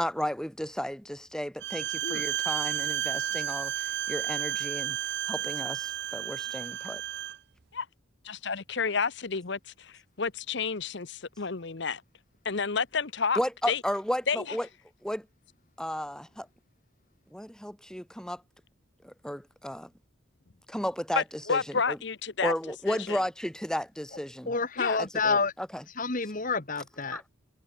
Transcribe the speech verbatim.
not right, we've decided to stay. But thank you for your time and investing all your energy and helping us. But we're staying put. Yeah. Just out of curiosity, what's what's changed since when we met? And then let them talk. What uh, They or what? they But what what uh hel- what helped you come up or or, uh, come up with what that what decision, brought or you to that or what decision? brought you to that decision? Or how Yeah. That's a great. about, Okay. tell me more about that.